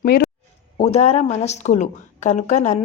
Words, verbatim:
మీరు ఉదార మనస్కులు కనుక నన్ను